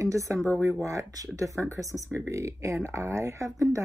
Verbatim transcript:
in December we watch a different Christmas movie, and I have been dying